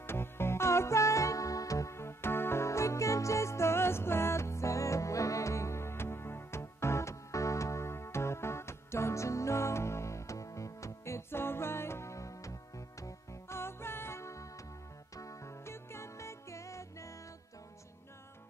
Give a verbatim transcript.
Alright, we can chase those clouds away. Don't you know it's alright? Alright, you can make it now, don't you know?